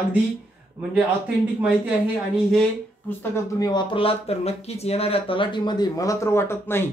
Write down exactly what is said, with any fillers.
अगदी म्हणजे ऑथेंटिक माहिती आहे आणि हे पुस्तक तुम्ही वापरलात तर नक्कीच येणाऱ्या तलाठीमध्ये मला तर वाटत नाही